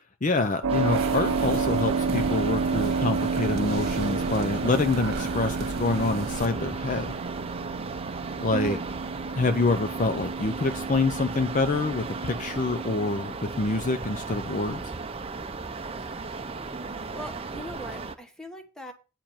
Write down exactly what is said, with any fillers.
Yeah, you know, art also helps people work through complicated emotions by letting them express what's going on inside their head. Hmm. Like, have you ever felt like you could explain something better with a picture or with music instead of words? Well, you know what? I feel like that